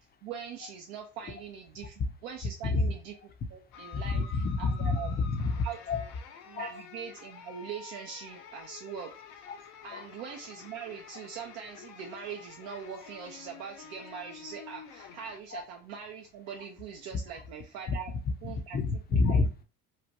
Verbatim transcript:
when she's not finding it diff- when she's finding it difficult in life, and um, how to navigate in her relationship as well. And when she's married too, sometimes if the marriage is not working or she's about to get married, she say, ah, how I wish I can marry somebody who is just like my father, who can treat me like